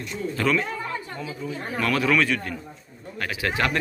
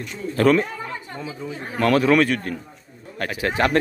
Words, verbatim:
रोमी मोहम्मद रोमीजुद्दीन। अच्छा अच्छा, आपने